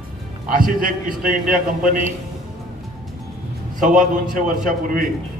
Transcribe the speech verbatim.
अशीच एक east India company सव्वा दोनशे वर्षापूर्वी